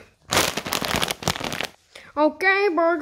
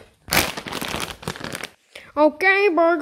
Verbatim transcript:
Okay, burger.